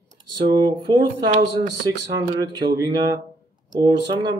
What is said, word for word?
So four thousand six hundred Kelvin or something